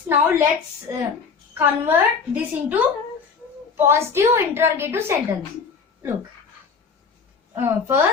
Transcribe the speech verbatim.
Now let's uh, convert this into positive interrogative sentence. Look, uh, first